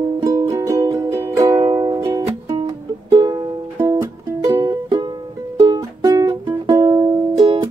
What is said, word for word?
(no speech)